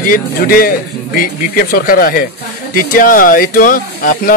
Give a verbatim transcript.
যদি বিপিএফ সরকার আহে তেতিয়া এইটো আপনার